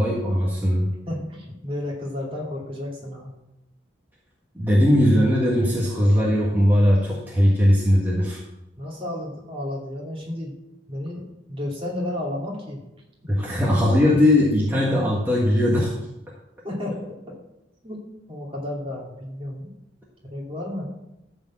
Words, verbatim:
Vay anasını. Böyle kızlardan korkacaksın ha. Dedim yüzlerine dedim siz kızlar yok mu valla çok tehlikelisiniz dedim. Nasıl ağladı, ağladı ya? Ben şimdi beni dövsen de ben ağlamam ki. Ağlıyor diye İlkay da altta gülüyordu. O kadar da bilmiyorum. Gerek var mı?